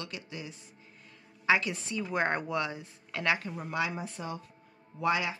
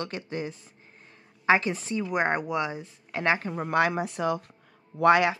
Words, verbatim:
look at this, I can see where I was, and I can remind myself why I